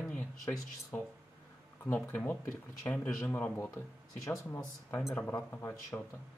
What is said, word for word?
шесть часов. Кнопкой мод переключаем режимы работы. Сейчас у нас таймер обратного отсчета.